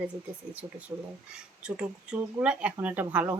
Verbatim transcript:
যেতেছে এই ছোটো চুলগুলো ছোটো চুলগুলো এখন একটা ভালো